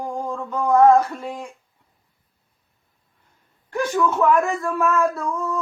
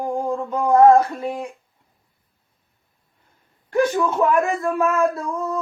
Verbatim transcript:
بواخلي کشو خوار زما دو